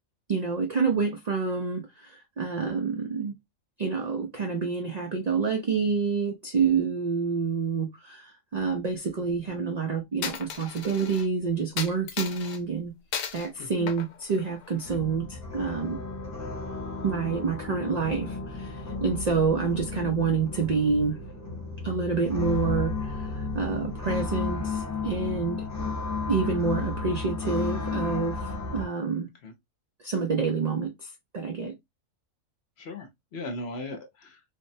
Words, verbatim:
You know, it kind of went from, um, you know, kind of being happy go lucky to uh, basically having a lot of, you know, responsibilities and just working. And that Mhm. seemed to have consumed um, my my current life. And so I'm just kind of wanting to be a little bit more uh, present and even more appreciative of um, Okay. some of the daily moments that I get. Sure. Yeah. No, I